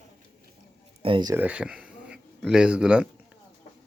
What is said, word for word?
এই যে দেখেন লেজগুলান